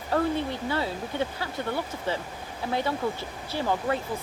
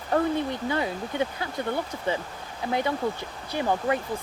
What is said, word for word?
If only we'd known, we could have captured a lot of them and made Uncle Jim, our grateful